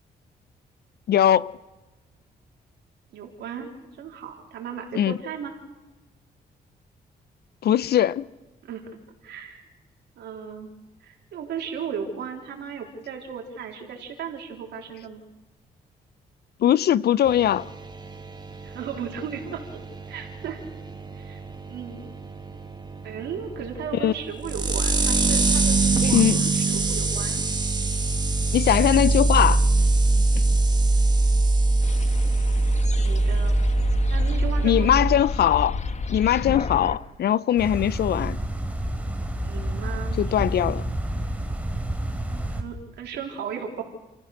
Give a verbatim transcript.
有。有关，真好。他妈妈在做菜嗯，吗？不是。嗯，又跟食物有关，他妈又不在做菜，是在吃饭的时候发生的吗？不是不重要。不重要。嗯嗯，可是它又跟食嗯物有关，它是它的主料又跟嗯，食物有关。你想一下那句话。你的那那句话是什么？你妈真好，你妈真好，然后后面还没说完你妈就断掉了。跟跟生蚝有关。